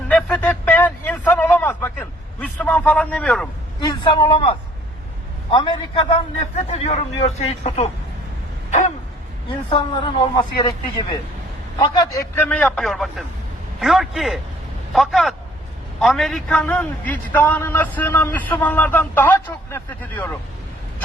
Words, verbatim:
Nefret etmeyen insan olamaz bakın. Müslüman falan demiyorum. İnsan olamaz. Amerika'dan nefret ediyorum diyor Seyyid Kutup. Tüm insanların olması gerektiği gibi. Fakat ekleme yapıyor bakın. Diyor ki fakat Amerika'nın vicdanına sığınan Müslümanlardan daha çok nefret ediyorum.